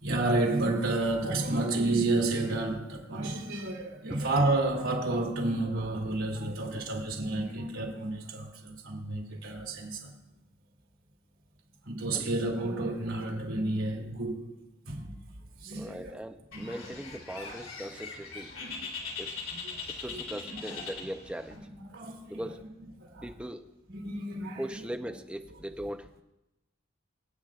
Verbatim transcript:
Yeah, right, but uh, that's much easier said than that one. Yeah, far, uh, far too often uh, we live without establishing like a clear community to ourselves and make it a sense. uh, And those care about uh, in order to be a good. Right, and maintaining the boundaries consistently is it's also considered the real challenge because people push limits if they don't